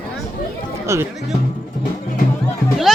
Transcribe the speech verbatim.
Okay.